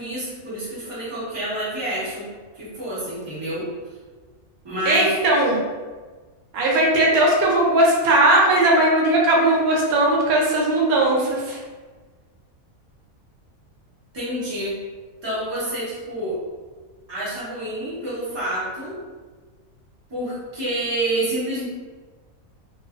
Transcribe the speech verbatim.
isso, por isso que eu te falei qualquer live action que fosse, entendeu? Mas... Então, aí vai ter até os que eu vou gostar, mas a maioria acaba não gostando por causa dessas mudanças. Entendi. Então você, tipo, acha ruim pelo fato, porque simplesmente